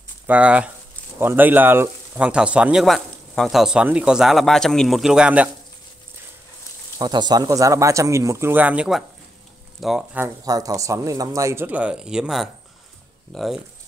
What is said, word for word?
Và còn đây là hoàng thảo xoắn nhé các bạn. Hoàng thảo xoắn thì có giá là ba trăm nghìn một kg đấy ạ. Hoàng thảo xoắn có giá là ba trăm nghìn một kg nhé các bạn. Đó, hàng hoàng thảo xoắn thì năm nay rất là hiếm hàng. Đấy,